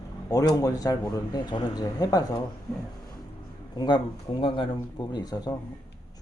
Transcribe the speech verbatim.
어려운 건지 잘 모르는데 저는 이제 해봐서 네. 공감 공감 가는 부분이 있어서